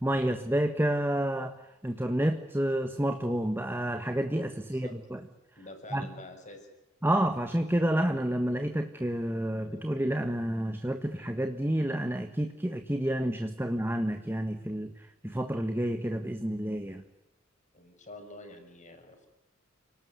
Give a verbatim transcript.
ميه، سباكه، انترنت، سمارت هوم، بقى الحاجات دي اساسيه دلوقتي. ده فعلًا بقى أساسي. آه، فعشان كده لأ، أنا لمّا لقيتك بتقول لي لأ أنا اشتغلت في الحاجات دي، لأ أنا أكيد ك أكيد يعني مش هاستغنى عنك يعني في ال الفترة اللي جاية كده بإذن الله يعني. إن شاء الله يعني